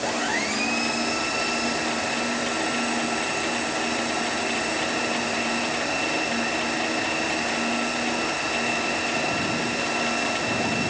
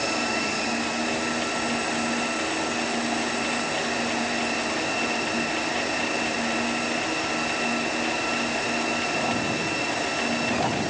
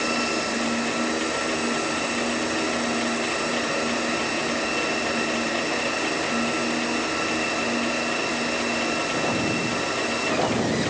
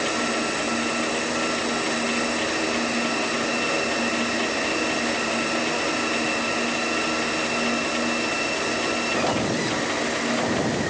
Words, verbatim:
(no speech)